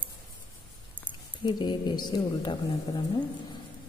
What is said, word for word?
फिर एक ऐसे उल्टा बना कर हमें